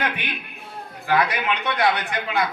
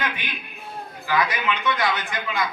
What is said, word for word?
જાગે મળતો જ આવે છે પણ